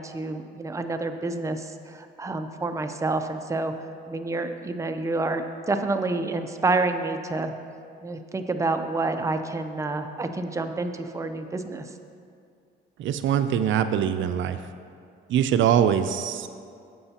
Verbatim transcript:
to, you know, another business um, for myself. And so, I mean, you're, you know, you are definitely inspiring me to, you know, think about what I can, uh, I can jump into for a new business. It's one thing I believe in life. You should always